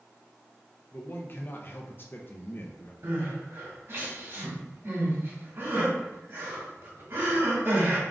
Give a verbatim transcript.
But one cannot help expecting myth about